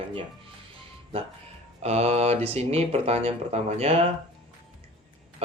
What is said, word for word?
Nah, uh, di sini pertanyaan pertamanya